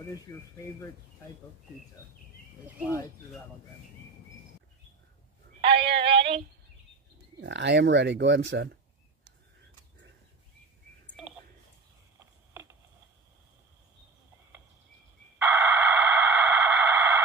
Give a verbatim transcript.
What is your favorite type of pizza? Reply to Rattlegram. Are you ready? I am ready. Go ahead and send.